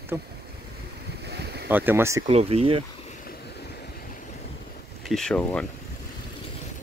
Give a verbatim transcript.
Ó, tem uma ciclovia. Que show, olha.